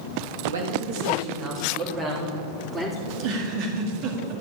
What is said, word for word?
Went to the station house, looked around, glanced.